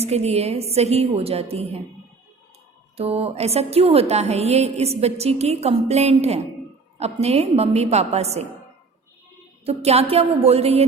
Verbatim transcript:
के लिए सही हो जाती है। तो ऐसा क्यों होता है, ये इस बच्ची की कंप्लेंट है अपने मम्मी पापा से। तो क्या क्या वो बोल रही है